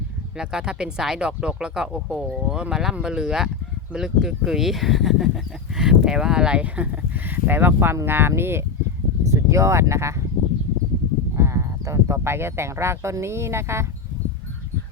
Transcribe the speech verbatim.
แล้วก็ถ้าเป็นสายดอกดกแล้วก็โอ้โหมาล่ำมาเหลือมาลึกกึ๋กยแปลว่าอะไรแปลว่าความงามนี่สุดยอดนะคะอ่าตอนต่อไปก็แต่งรากต้นนี้นะคะ